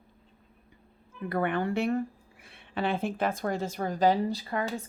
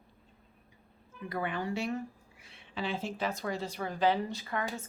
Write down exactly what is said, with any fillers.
grounding. And I think that's where this revenge card is